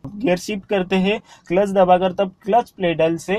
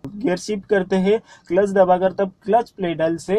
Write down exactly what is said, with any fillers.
gear shift करते हैं, clutch दबाकर तब क्लच पेडल से